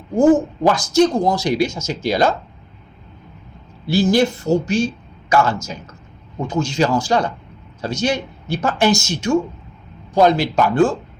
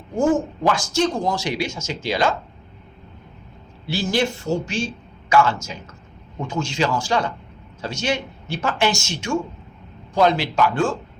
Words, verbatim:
ou wasti courant C B, ça secteur-là, il neuf roupies quarante-cinq. Autre différence là, là. Ça veut dire, il n'est pas ainsi tout pour le mettre panneau,